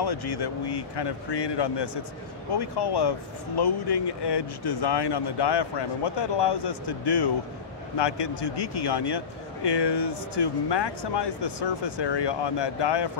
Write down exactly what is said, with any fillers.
technology that we kind of created on this. It's what we call a floating edge design on the diaphragm. And what that allows us to do, not getting too geeky on you, is to maximize the surface area on that diaphragm